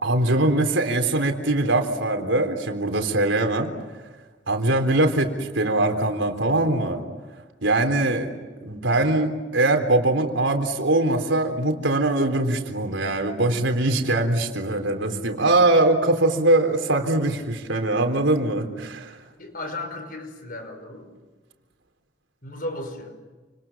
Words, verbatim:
Amcamın mesela en son ettiği bir laf vardı. Şimdi burada söyleyemem. Amcam bir laf etmiş benim arkamdan, tamam mı? Yani ben eğer babamın abisi olmasa muhtemelen öldürmüştüm onu yani. Başına bir iş gelmişti böyle, nasıl diyeyim. Aa, kafasına saksı düşmüş yani, anladın mı? Ajan kırk yedi stili herhalde bu. Muza basıyor.